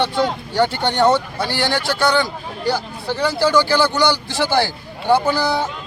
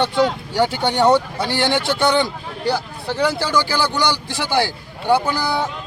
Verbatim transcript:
चौक या ठिकाणी आहोत आणि येण्याचे कारण या सगळ्यांच्या डोक्याला गुलाल दिसत आहे. तर आपण